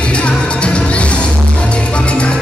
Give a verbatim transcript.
(no speech)